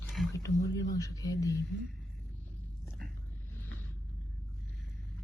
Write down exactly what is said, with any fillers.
মুরগির মাংস খেয়ে দিই।